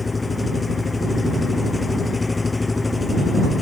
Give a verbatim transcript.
(no speech)